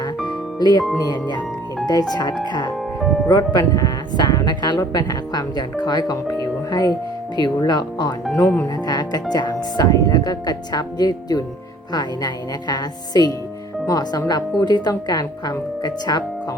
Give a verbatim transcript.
เรียบเนียนอย่างเห็นได้ชัดค่ะลดปัญหาสาวนะคะลดปัญหาความหย่อนคล้อยของผิวให้ผิวเราอ่อนนุ่มนะคะกระจ่างใสแล้วก็กระชับยืดหยุ่นภายในนะคะสี่เหมาะสำหรับผู้ที่ต้องการความกระชับของ